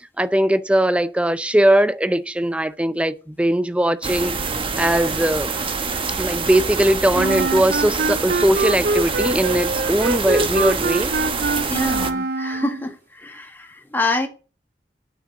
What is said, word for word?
I think it's a like a shared addiction. I think like binge watching has uh, like basically turned into a, so- a social activity in its own we- weird way. Yeah. I